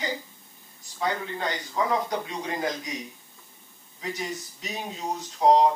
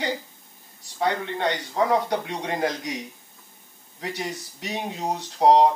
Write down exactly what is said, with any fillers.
Spirulina is one of the blue-green algae which is being used for